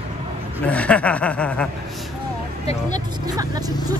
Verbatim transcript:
Tak, no. Znaczy, znaczy,